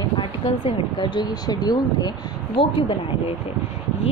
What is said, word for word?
Article से हटकर जो ये शेड्यूल थे वो क्यों बनाए गए थे। ये